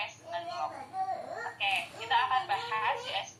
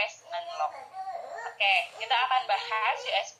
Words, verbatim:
investment law. Oke, kita akan bahas U S